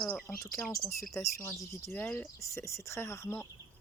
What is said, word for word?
Heu, en tout cas en consultation individuelle, c'est c'est très rarement